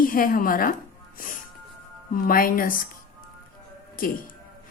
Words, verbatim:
है हमारा माइनस के।